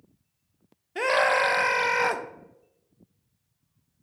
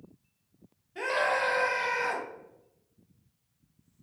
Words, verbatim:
(no speech)